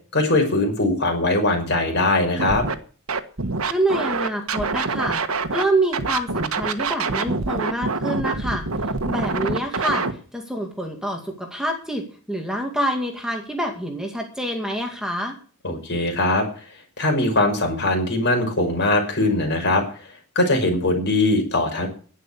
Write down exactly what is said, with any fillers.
ก็ช่วยฟื้นฟูความไว้วางใจได้นะครับถ้าในอนาคตนะคะเริ่มมีความสัมพันธ์ที่แบบมั่นคงมากขึ้นนะคะแบบนี้ค่ะจะส่งผลต่อสุขภาพจิตหรือร่างกายในทางที่แบบเห็นได้ชัดเจนไหมอะคะโอเคครับถ้ามีความสัมพันธ์ที่มั่นคงมากขึ้นนะนะครับก็จะเห็นผลดีต่อทั้ง